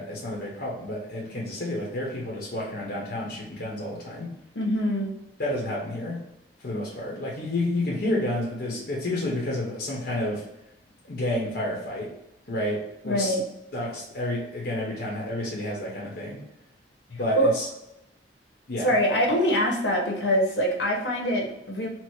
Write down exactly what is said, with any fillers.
it's not a big problem. But in Kansas City, like there are people just walking around downtown shooting guns all the time. Mm-hmm. That doesn't happen here for the most part. Like you, you can hear guns, but there's, it's usually because of some kind of gang firefight, right? Which right. Sucks. Every again, every town, every city has that kind of thing. But well, it's yeah. Sorry, I only asked that because like I find it really